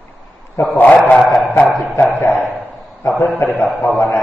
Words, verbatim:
ก็ขอให้พากันตั้งจิตตั้งใจประพฤติปฏิบัติภาวนา